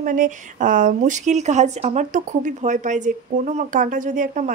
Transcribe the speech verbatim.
মানে মুশকিল কাজ। আমার তো খুবই ভয় পাই যে কোনো কাঁটা যদি একটা